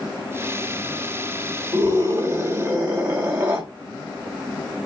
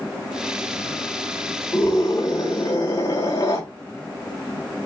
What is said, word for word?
(no speech)